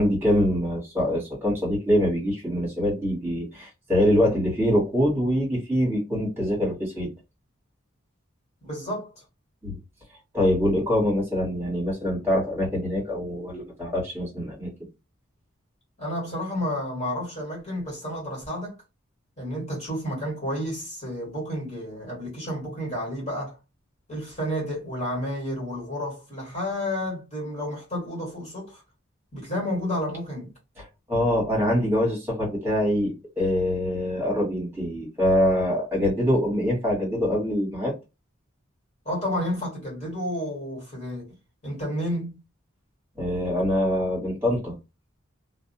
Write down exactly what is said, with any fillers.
عندي كام ص ص كام صديق ليّا ما بيجيش في المناسبات دي، بيستغل الوقت اللي فيه ركود وييجي فيه بيكون التذاكر رخيصة جدًا. بالضبط. إمم. طيب والإقامة مثلًا، يعني مثلًا تعرف أماكن هناك أو والّا ما تعرفش مثلًا أماكن؟ أنا بصراحة ما ما أعرفش أماكن، بس أنا أقدر أساعدك إن أنت تشوف مكان كويس booking application booking عليه بقى الفنادق والعماير والغرف، لحد لو محتاج أوضة فوق سطح بتلاقيها موجودة على booking. آه، أنا عندي جواز السفر بتاعي آآ قرّب ينتهي، فأجدّده م ينفع أجدّده قبل الميعاد؟ آه طبعًا ينفع تجدده في أنت منين؟ آآ أنا من طنطا.